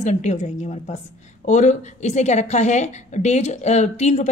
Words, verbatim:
घंटे हो जाएंगे हमारे पास। और इसने क्या रखा है, डेज तीन रुपए